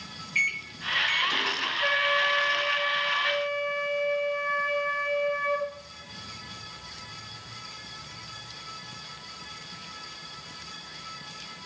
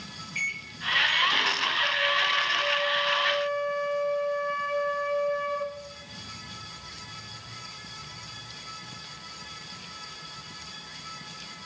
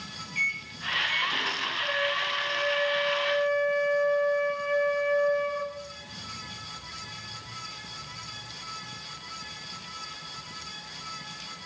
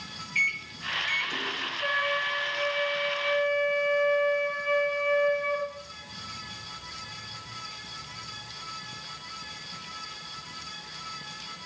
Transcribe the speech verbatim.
(no speech)